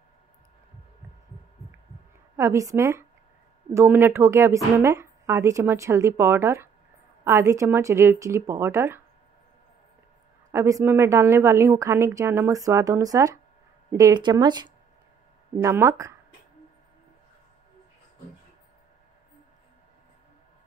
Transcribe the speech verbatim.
अब इसमें दो मिनट हो गया। अब इसमें मैं आधी चम्मच हल्दी पाउडर, आधी चम्मच रेड चिली पाउडर, अब इसमें मैं डालने वाली हूँ खाने का नमक स्वाद अनुसार, डेढ़ चम्मच नमक,